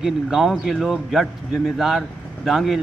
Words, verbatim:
लेकिन गांव के लोग जट जिम्मेदार डांगे